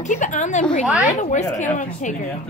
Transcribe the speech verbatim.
Keep it on them, Brady. You're the worst camera taker.